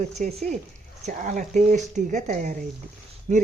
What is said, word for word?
వచ్చేసి చాలా టేస్టీగా తయారైద్ది.